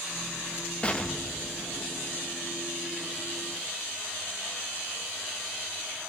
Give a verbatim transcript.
(no speech)